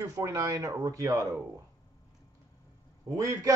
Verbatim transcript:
forty-nine rookie auto. We've got